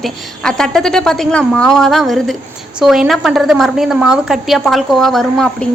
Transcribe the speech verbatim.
அது தட்ட தட்ட பார்த்திங்களா மாவாக தான் வருது. ஸோ என்ன பண்ணுறது, மறுபடியும் இந்த மாவு கட்டியாக பால்கோவா வருமா அப்படின்னு